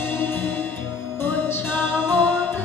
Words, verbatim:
(no speech)